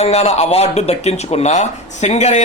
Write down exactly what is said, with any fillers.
Telangana award దక్కించుకున్న సింగరేణి